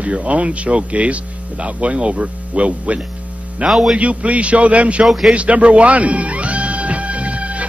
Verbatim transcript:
your own showcase without going over will win it. Now will you please show them showcase number one?